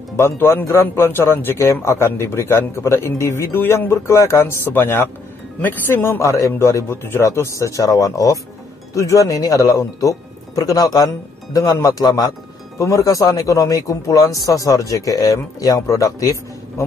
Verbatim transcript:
Bantuan grant pelancaran J K M akan diberikan kepada individu yang berkelayakan sebanyak maksimum R M dua ribu tujuh ratus secara one-off. Tujuan ini adalah untuk perkenalkan dengan matlamat pemerkasaan ekonomi kumpulan sasar J K M yang produktif